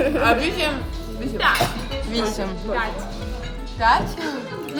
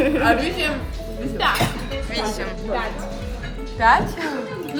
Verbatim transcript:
А вісім? Вісім. Вісім. П'ять. П'ять?